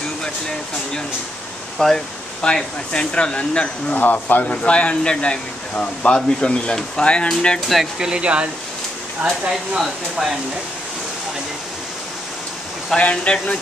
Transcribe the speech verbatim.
tube એટલે સમજો ને five five સેન્ટ્રલ અંદર હા five hundred five hundred diameter હા twelve મીટરની લેન્થ five hundred તો એક્ચ્યુઅલી જો આ આ સાઈઝમાં હશે five hundred આ જે five hundred નો